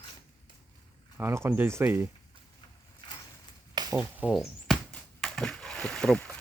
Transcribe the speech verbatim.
เอาแล้วคนใจสี่โอ้โหตรุบ